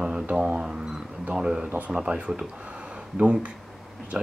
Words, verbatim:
dans, dans, le, dans son appareil photo. Donc